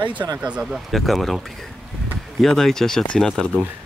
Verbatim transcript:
Aici ne-am cazat, da. Ia camera un pic. Ia de aici așa, ține atar, domnule.